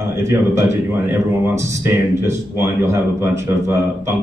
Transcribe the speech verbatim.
Uh, if you have a budget, you want everyone wants to stay in just one, you'll have a bunch of uh, bunk